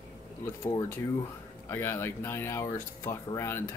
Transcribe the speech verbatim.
look forward to. I got like nine hours to fuck around and